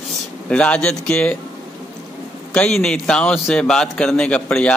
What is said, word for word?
राजद के कई नेताओं से बात करने का प्रयास